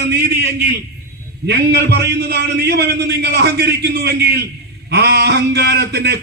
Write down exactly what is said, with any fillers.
നീതിയെങ്കിൽ ഞങ്ങൾ പറയുന്നതാണ് നിയമമെന്ന് നിങ്ങൾ അഹങ്കരിക്കുന്നുവെങ്കിൽ ആ അഹങ്കാരത്തിന്റെ